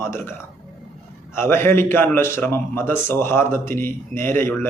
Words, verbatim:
മാതൃക. അവഹേളിക്കാനുള്ള ശ്രമം മതസൗഹാർദ്ദത്തിന് നേരെയുള്ള